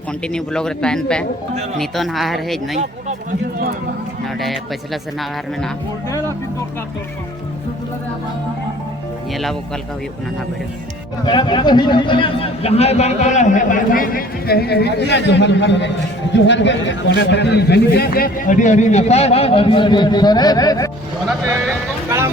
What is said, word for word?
continue blog रे तहन पे नितन आहार हेज नई नोडे पछला से आहार में ना ये लाभ कल का हुई अपना ना वीडियो जहां बार बार है बार में जोहर जोहर के कोने पर बनी के अडी अडी नपा अडी अडी करे